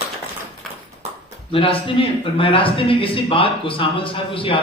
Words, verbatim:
मैं रास्ते में मैं रास्ते में किसी बात को सामल साहब उसी